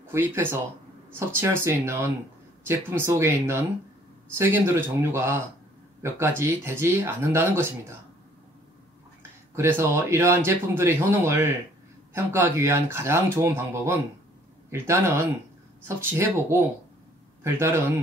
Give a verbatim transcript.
구입해서 섭취할 수 있는 제품 속에 있는 세균들의 종류가 몇 가지 되지 않는다는 것입니다. 그래서 이러한 제품들의 효능을 평가하기 위한 가장 좋은 방법은 일단은 섭취해보고 별다른